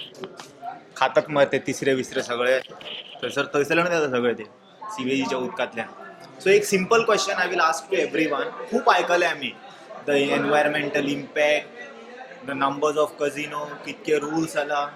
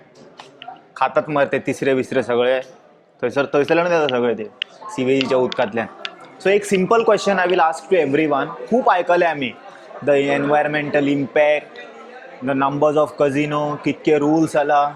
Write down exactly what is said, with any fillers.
खातात मग ते तिसरे विसरे सगळे थंयसर थंयसरल्यान येता सगळे ते सिवेजीच्या उदकांतल्यान. सो एक simple question I will ask to every one. खूप आयकले आमी the environmental impact, the numbers of कजिनो, कितके रुल्स जाला,